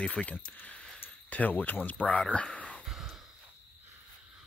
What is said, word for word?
See if we can tell which one's brighter.